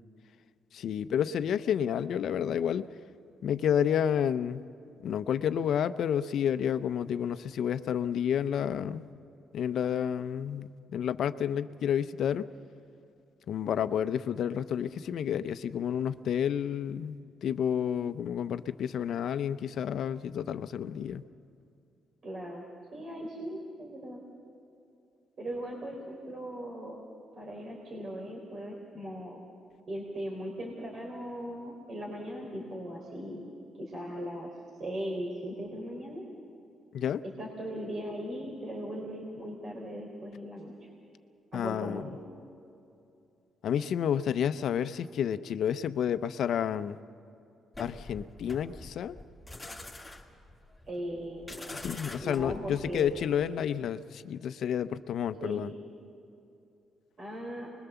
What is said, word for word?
Sí, pero sería genial. Yo la verdad igual me quedaría en, no en cualquier lugar, pero sí haría como tipo, no sé si voy a estar un día en la, en la, en la parte en la que quiero visitar, como para poder disfrutar el resto del viaje, sí me quedaría así como en un hostel, tipo como compartir pieza con alguien quizás, y total va a ser un día. Claro, sí, ahí sí, es verdad. Pero igual, por ejemplo, para ir a Chiloé puedes como irte muy temprano en la mañana, tipo así, quizás a las seis siete de la mañana. ¿Ya? Estás todo el día ahí, te devuelves muy tarde después en la noche a Puerto Ah, Montt. a mí sí me gustaría saber si es que de Chiloé se puede pasar a Argentina quizá. Eh, O sea, no, no, yo sé que de porque Chiloé es la isla, sí, entonces sería de Puerto Montt, perdón. sí. Ah,